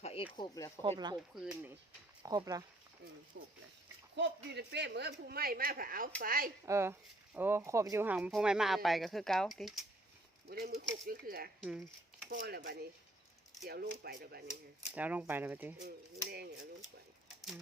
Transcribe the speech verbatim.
เขาเอ็ดครบแล้วครบแล้วครบคืนนี่ครบแล้วอืมครบแล้วครบอยู่ในเป้เมื่อผู้ไม่มาผ่าเอาไปเออโอ้ครบอยู่ห่างผู้ไม่มาเอาไปก็คือเก้าทีบุได้มือครบอยู่คืออืมพ่อแล้วบัดนี้เดี๋ยวลงไปแล้วบัดนี้ฮะเดี๋ยวลงไปแล้วบัดนี้อืมแรงเดี๋ยวลงไป